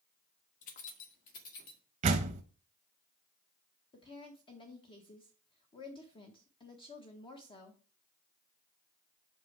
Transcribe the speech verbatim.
The parents, in many cases, were indifferent, and the children more so.